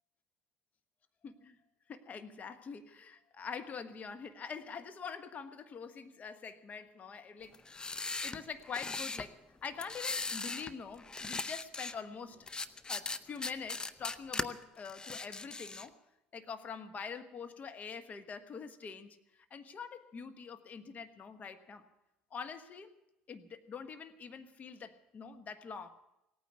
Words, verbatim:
Exactly. I too agree on it. I, I just wanted to come to the closing uh, segment. No, I- like it was like quite good. Like I can't even believe. No, we just spent almost a few minutes talking about uh, through everything. No, like uh, from viral post to A I filter to the stage and chaotic beauty of the internet. No, right now, honestly, it d- don't even even feel that no that long.